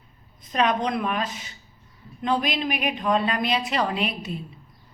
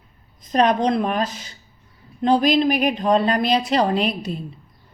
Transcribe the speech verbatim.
শ্রাবণ মাস, নবীন মেঘে ঢল নামিয়াছে অনেক দিন।